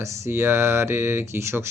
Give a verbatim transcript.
রাশিয়ার কৃষক